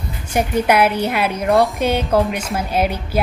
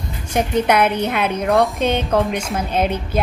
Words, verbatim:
Secretary Harry Roque, Congressman Eric